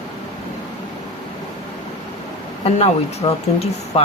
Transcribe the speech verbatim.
and now we draw twenty-five.